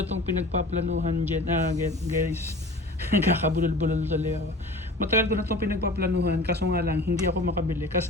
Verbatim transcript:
Itong pinagpaplanuhan dyan, ah guys, kakabulol-bulol tuloy ako. Matagal ko na itong pinagpaplanuhan, kaso nga lang, hindi ako makabili kasi